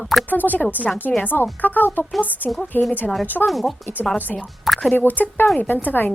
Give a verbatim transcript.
오픈 소식을 놓치지 않기 위해서 카카오톡 플러스 친구 데일리 채널을 추가하는 거 잊지 말아주세요. 그리고 특별 이벤트가 있는